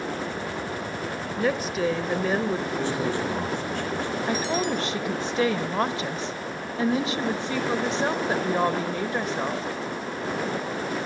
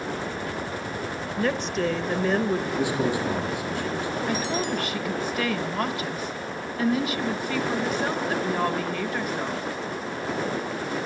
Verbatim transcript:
Next day, the men would... This corresponds. I told her she could stay and watch us, and then she would see for herself that we all behaved ourselves.